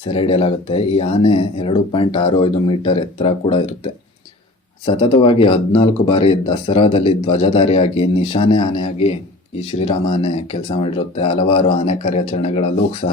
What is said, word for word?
ಸೆರೆ ಹಿಡಿಯಲಾಗುತ್ತೆ. ಈ ಆನೆ ಎರಡು ಪಾಯಿಂಟ್ ಆರು ಐದು ಮೀಟರ್ ಎತ್ತರ ಕೂಡ ಇರುತ್ತೆ. ಸತತವಾಗಿ ಹದಿನಾಲ್ಕು ಬಾರಿ ದಸರಾದಲ್ಲಿ ಧ್ವಜಧಾರಿಯಾಗಿ ನಿಶಾನೆ ಆನೆಯಾಗಿ ಈ ಶ್ರೀರಾಮ ಆನೆ ಕೆಲಸ ಮಾಡಿರುತ್ತೆ. ಹಲವಾರು ಆನೆ ಕಾರ್ಯಾಚರಣೆಗಳಲ್ಲೂ ಸಹ